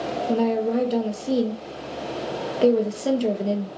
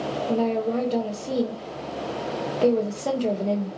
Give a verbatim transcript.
When I arrived on the scene, they were the center of an